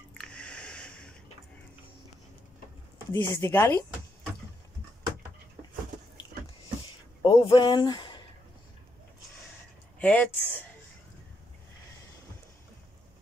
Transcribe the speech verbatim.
This is the galley. Oven. Heads.